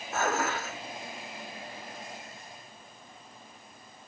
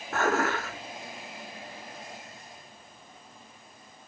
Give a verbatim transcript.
(no speech)